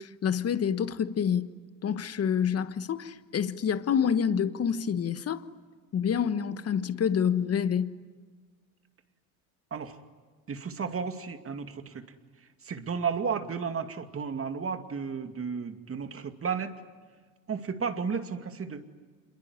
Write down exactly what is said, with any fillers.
la Suède et d'autres pays. Donc, je- j'ai l'impression, est-ce qu'il n'y a pas moyen de concilier ça? Ou bien on est en train un petit peu de rêver? Alors, il faut savoir aussi un autre truc. C'est que dans la loi de la nature, dans la loi de, de, de notre planète, on ne fait pas d'omelette sans casser d'œufs.